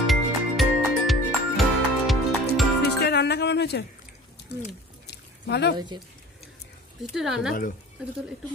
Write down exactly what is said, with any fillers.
ফিশটা রান্না কেমন হয়েছে? হুম ভালো হয়েছে। ফিশটা রান্না একটু